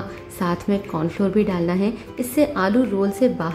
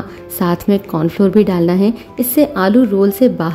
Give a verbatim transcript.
साथ में कॉर्नफ्लोर भी डालना है, इससे आलू रोल से बाहर